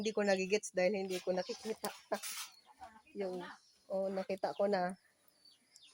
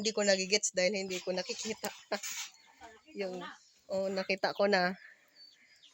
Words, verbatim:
Hindi ko nagigets dahil hindi ko nakikita. Yung, oh, nakita ko na.